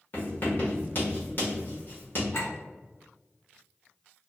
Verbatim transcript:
(no speech)